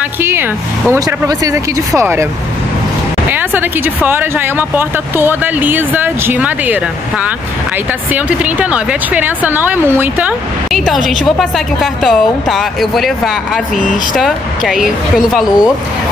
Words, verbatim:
Aqui, vou mostrar pra vocês aqui de fora. Essa daqui de fora já é uma porta toda lisa de madeira, tá? Aí tá cento e trinta e nove. A diferença não é muita. Então, gente, eu vou passar aqui o cartão, tá? Eu vou levar à vista, que aí pelo valor.